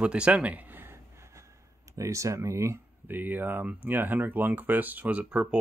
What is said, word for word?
what they sent me. They sent me the, um, yeah, Henrik Lundqvist, was it purple?